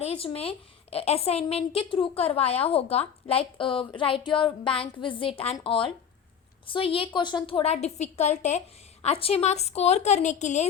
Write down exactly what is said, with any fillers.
College में assignment के through करवाया होगा, like right your bank visit and all. सो ये क्वेश्चन थोड़ा डिफिकल्ट है। अच्छे मार्क्स स्कोर करने के लिए